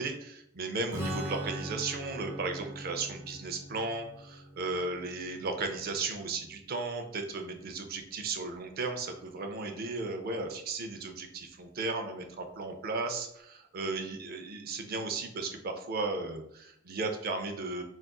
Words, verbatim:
mais même au niveau de l'organisation, le par exemple, création de business plan, heu, les l'organisation aussi du temps, peut-être mettre des objectifs sur le long terme, ça peut vraiment aider, heu, ouais, à fixer des objectifs long terme, à mettre un plan en place. Heu, i i c'est bien aussi parce que parfois, heu, l'I A te permet de